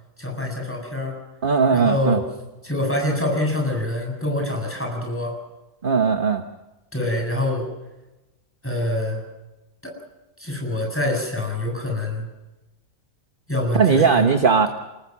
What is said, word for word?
交换一下照片儿，嗯然嗯嗯后结果发现照片上的人跟我长得差不多，嗯嗯嗯嗯。对，然后呃，但就是我在想，有可能要么那你想，就是你想，